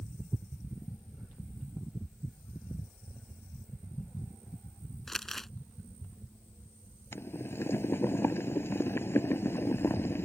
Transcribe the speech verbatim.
(no speech)